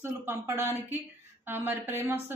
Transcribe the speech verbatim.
పంపడానికి మరి ప్రేమస్తులు